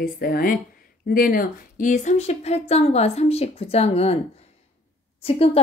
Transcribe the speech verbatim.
있어요. 근데는 이 삼십팔 장과 삼십구 장은 지금까지